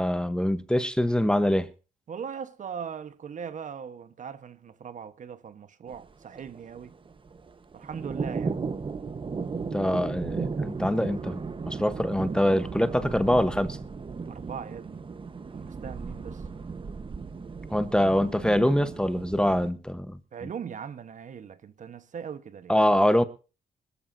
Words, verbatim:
ما بتبقاش تنزل معانا ليه؟ والله يا اسطى الكلية بقى، وانت عارف ان احنا في رابعة وكده، فالمشروع ساحلني قوي. الحمد لله يعني. انت انت عندك انت مشروع فرق، هو انت الكلية بتاعتك أربعة ولا خمسة؟ أربعة يا ابني، ناقصتها منين بس؟ هو انت هو انت في علوم يا اسطى ولا في زراعة انت؟ علوم يا عم، انا قايل لك انت نساي قوي كده ليه؟ اه علوم.